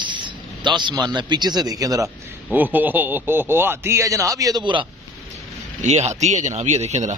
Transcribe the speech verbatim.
दस मन है। पीछे से देखें जरा, ओहो हाथी है जनाब ये तो पूरा, ये हाथी है जनाब, ये देखें जरा।